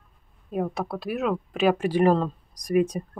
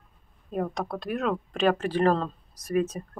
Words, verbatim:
Я вот так вот вижу при определенном свете.